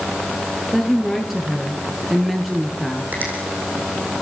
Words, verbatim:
Let him write to her and mention the fact.